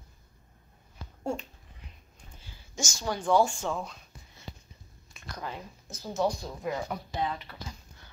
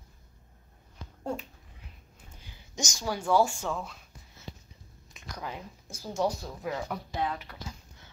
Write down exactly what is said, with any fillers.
Ooh. This one's also crime. This one's also very a bad crime.